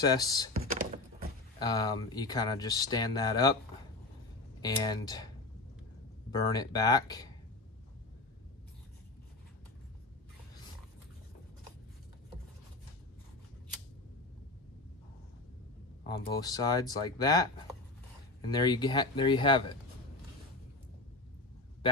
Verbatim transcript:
process. Um, you kind of just stand that up and burn it back. On both sides like that. And there you get, there you have it.